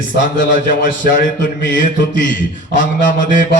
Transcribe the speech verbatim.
सांगला जेव्हा शाळेतून मी येत होती अंगणामध्ये